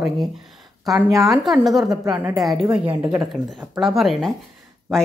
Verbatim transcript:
തുടങ്ങി. ഞാൻ കണ്ണ് തുറന്നപ്പോഴാണ് ഡാഡി വയ്യാണ്ട് കിടക്കുന്നത്. അപ്പോഴാണ് പറയണേ